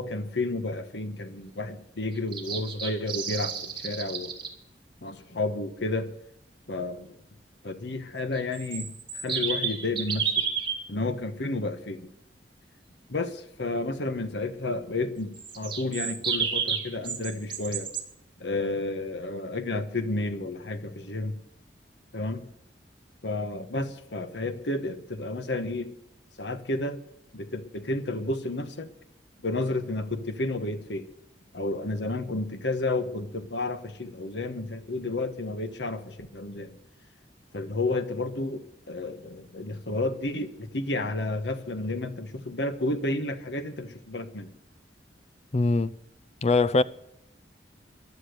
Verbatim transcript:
كان فين وبقى فين. كان واحد بيجري وهو صغير وبيلعب في الشارع ومع صحابه وكده. ف... فدي حالة يعني تخلي الواحد يتضايق من نفسه إن هو كان فين وبقى فين. بس فمثلا من ساعتها بقيت على طول يعني كل فترة كده أنزل أجري شوية، أجري على التريد ميل ولا حاجة في الجيم. تمام. فبس فهي بتبقى, بتبقى مثلا إيه ساعات كده بت انت بتبص لنفسك بنظره انك كنت فين وبقيت فين، او انا زمان كنت كذا وكنت بعرف اشيل اوزان ومش عارف ايه، دلوقتي ما بقيتش اعرف اشيل اوزان. فاللي هو انت برضو آه الاختبارات دي بتيجي على غفله من غير ما انت مش واخد بالك، وبتبين لك حاجات انت مش واخد بالك منها. امم ايوه فاهم.